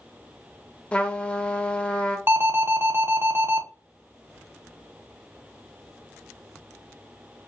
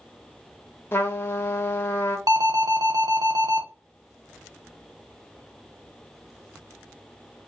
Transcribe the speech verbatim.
(no speech)